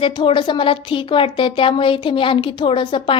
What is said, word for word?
जे थोडंसं मला थिक वाटतंय त्यामुळे इथे मी आणखी थोडंसं पाणी